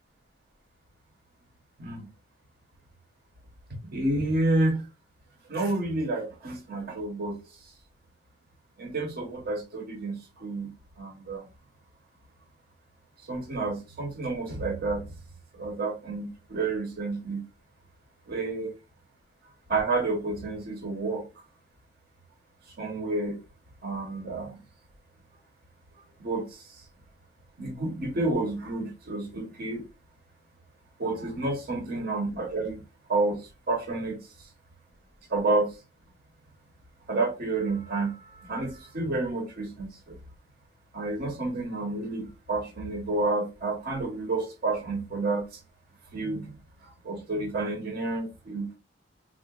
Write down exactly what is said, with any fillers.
Mm. Yeah, not really like this my job, but in terms of what I studied in school and uh, something as something almost like that has happened very recently, where I had the opportunity to work somewhere, and uh, but the good the pay was good, it was okay, but it's not something I'm actually I was passionate about at that period in time, and it's still very much recent. So, uh, it's not something I'm really passionate or I've, I've kind of lost passion for that field of study, an engineering field.